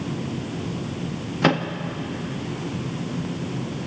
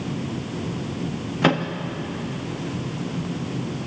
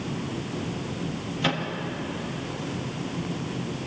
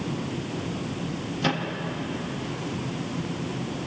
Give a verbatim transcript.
(no speech)